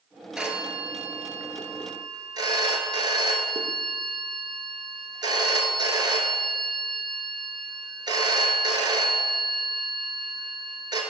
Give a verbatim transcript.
(no speech)